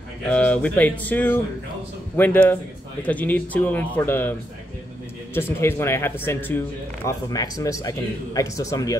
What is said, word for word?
Uh, we played two Winda because you need two of them for the, just in case when I have to send two off of Maximus, I can I can still summon the other.